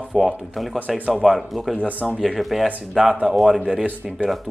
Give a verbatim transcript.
foto. Então ele consegue salvar localização via G P S, data, hora, endereço, temperatura,